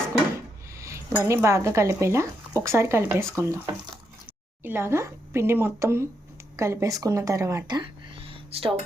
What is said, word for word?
ఇవన్నీ బాగా కలిపేలా ఒకసారి కలిపేసుకుందాం. ఇలాగా పిండి మొత్తం కలిపేసుకున్న తర్వాత స్టవ్